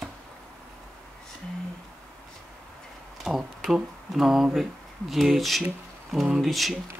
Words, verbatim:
otto, nove, dieci, undici,